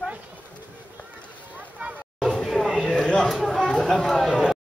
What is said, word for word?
Ja.